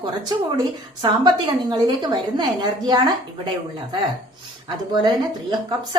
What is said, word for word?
കുറച്ചുകൂടി സാമ്പത്തിക നിങ്ങളിലേക്ക് വരുന്ന എനർജിയാണ് ഇവിടെ ഉള്ളത്. അതുപോലെ തന്നെ ത്രീ ഓഫ് കപ്സ്